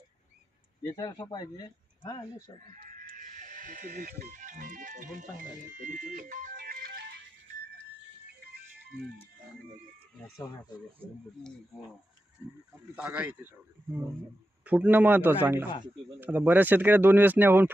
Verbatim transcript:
याच्याला सोपं आहे ते. हा लय सोपं. गुण चांगला आहे. फुटणं महत्वाचं चांगलं. आता बऱ्याच शेतकऱ्या दोन वेळेस नाही होऊन